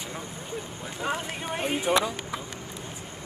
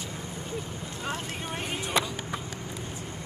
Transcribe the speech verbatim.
Oh, you told him?